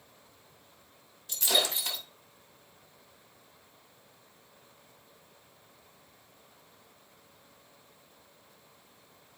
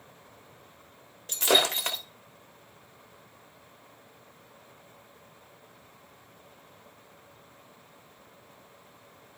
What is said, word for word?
(no speech)